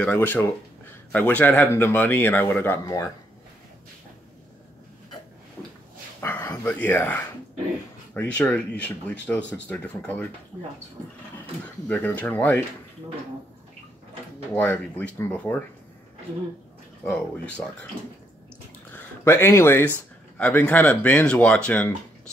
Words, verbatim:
I wish I, I wish I'd had the money and I would have gotten more. Uh, but yeah. Are you sure you should bleach those since they're different colored? Yeah, it's fine. They're going to turn white. No, they won't. Why? Have you bleached them before? Mm-hmm. Oh, well, you suck. But anyways, I've been kind of binge watching